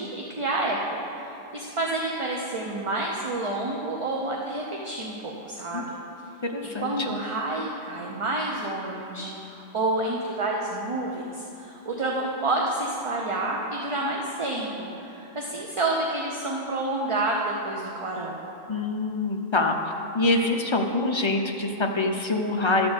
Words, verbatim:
e criar eco. Isso faz ele parecer mais longo ou até repetir um pouco, sabe? E quando Interessante. o raio cai mais longe ou entre várias nuvens, o trovão pode se espalhar e durar mais tempo. Assim você ouve aquele som prolongado depois do clarão. Hum, tá. E existe algum jeito de saber se um raio